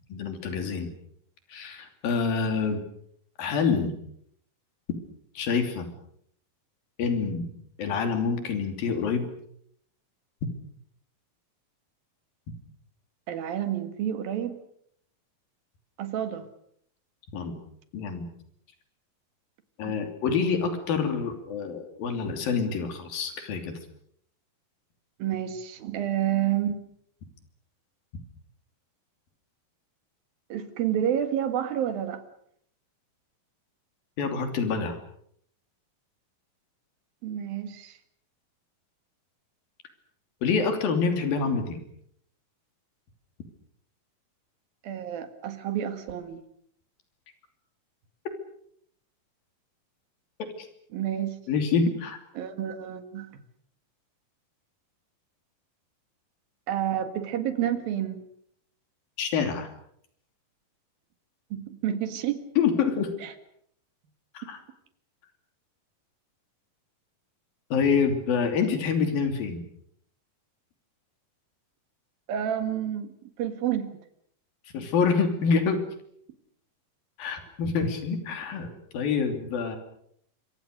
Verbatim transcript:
عندنا بوتاجازين. آآ هل شايفة إن العالم ممكن ينتهي قريب؟ العالم ينتهي قريب؟ أصالة. آه، جامد. آآ قولي لي أكتر آآ والّا لأ اسألي أنتِ بقى خلاص كفاية كده. ماشي. آمم إسكندرية فيها بحر والّا لأ؟ فيها بحيرة البجع. ماشي. قولي لي أكتر أغنية بتحبيها لعمرو دياب؟ آآ أصحابي أخصامي. ماشي. ماشي. آآ آآ بتحب تنام فين؟ الشارع. ماشي. طيب أنتِ تحبي تنامي فين؟ آمم في الفُرن. في الفرن جامد. ماشي. طيب